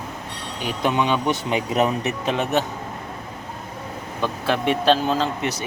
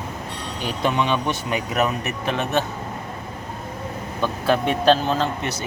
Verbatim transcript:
Ito mga boss, may grounded talaga. Pagkabitan mo ng fuse